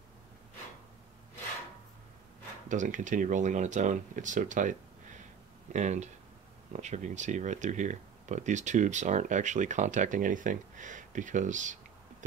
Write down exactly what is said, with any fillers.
It doesn't continue rolling on its own. It's so tight. And I'm not sure if you can see right through here, but these tubes aren't actually contacting anything because